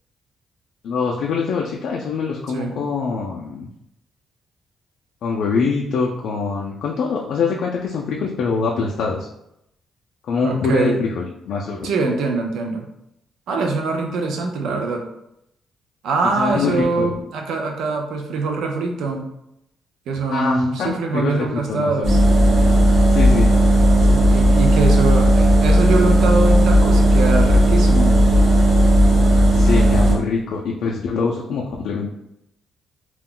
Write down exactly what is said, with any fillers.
Los frijoles de bolsita, esos me los como Sí. con con huevito, con con todo. O sea, haz de cuenta que son frijoles, pero aplastados, como un puré de Ok. frijol, más duro. Sí, entiendo, entiendo. Ah, le suena re interesante, la verdad. Y Ah, sabe muy rico. eso, acá, acá, pues frijol refrito, que son, sí, Ajá, frijol frijoles refritos, más o menos. aplastados. Sí, sí. Y, y que eso, eh, eso yo lo he untado en tacos y queda riquísimo. Sí, queda muy rico. Y pues yo lo uso como complemento.